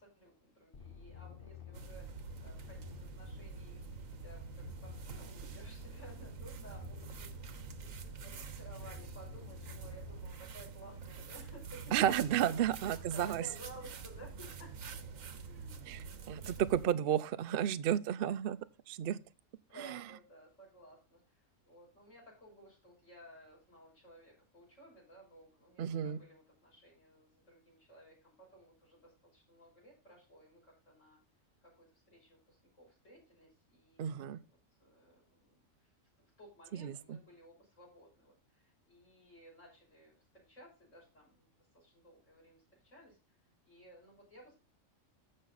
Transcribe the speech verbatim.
другие. А вот если уже входить в отношения и видеть, как партнер ведешь себя, ну да, разочарование, подумать, ой, я думала, такая классная, да? А, да, да, оказалось. Тут такой подвох ждет, ждет. Да, да, да, согласна. Вот. Но у меня такое было, что вот я знала человека по учебе, да, долго, но у меня всегда Мгм. были вот отношения с другим человеком. Потом вот уже достаточно много лет прошло, и мы как-то на какой-то встрече выпускников встретились, и Ага, вот э, в, в тот момент интересно. мы были оба свободны. Вот, и начали встречаться, и даже там достаточно долгое время встречались. И ну вот я бы